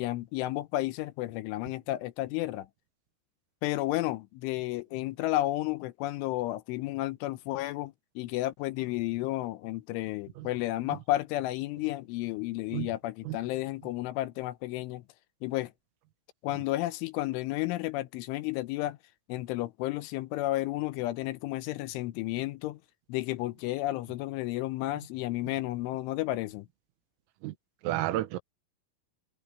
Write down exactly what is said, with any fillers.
y, am- y ambos países pues reclaman esta, esta tierra. Pero bueno, de, entra la ONU, que es cuando firma un alto al fuego y queda pues dividido entre, pues le dan más parte a la India y, y, le- y a Pakistán le dejan como una parte más pequeña. Y pues cuando es así, cuando no hay una repartición equitativa entre los pueblos, siempre va a haber uno que va a tener como ese resentimiento de que por qué a los otros le dieron más y a mí menos, ¿no, no te parece? Claro,